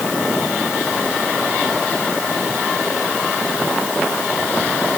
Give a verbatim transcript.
(no speech)